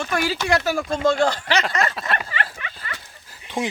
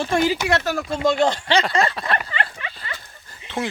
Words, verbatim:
보통 이렇게 갖다 놓고 먹어. 통이